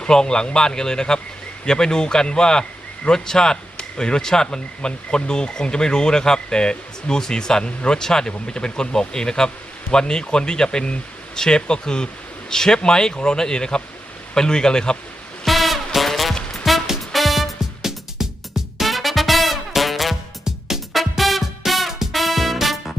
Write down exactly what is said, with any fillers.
คลองหลังบ้านกันเลยนะครับเดี๋ยวไปดูกันว่ารสชาติเอ้ยรสชาติมันมันคนดูคงจะไม่รู้นะครับแต่ดูสีสันรสชาติเดี๋ยวผมจะเป็นคนบอกเองนะครับวันนี้คนที่จะเป็นเชฟก็คือเชฟไมค์ของเรานั่นเองนะครับไปลุยกันเลยครับ